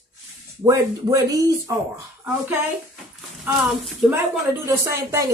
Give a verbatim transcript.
where, where these are, okay? Um, you might want to do the same thing